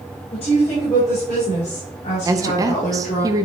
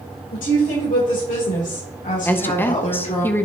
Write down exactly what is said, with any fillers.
What do you think about this business? Asked As to Tad Butler,